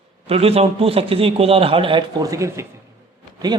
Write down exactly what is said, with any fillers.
Produce around two successive echoes are heard eight four second six. ठीक है।